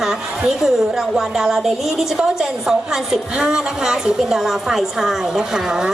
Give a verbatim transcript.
นี่คือรางวัลดาราเดลี่ดิจิทัลเจนสองพันสิบห้านะคะศิลปินดาราฝ่ายชายนะคะ